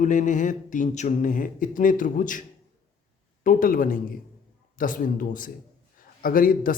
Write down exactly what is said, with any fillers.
लेने हैं, तीन चुनने हैं, इतने त्रिभुज टोटल बनेंगे दस बिंदुओं से। अगर ये दस